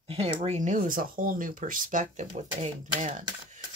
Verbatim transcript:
And it renews a whole new perspective with Hanged Man.